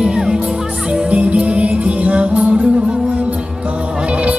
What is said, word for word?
สิ่งดีๆที่เราร่วมก่อ